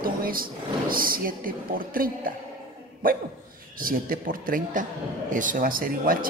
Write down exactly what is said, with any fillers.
Esto es siete por treinta. Bueno, siete por treinta, eso va a ser igual,